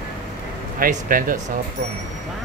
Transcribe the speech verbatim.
Ice blended sour prawn.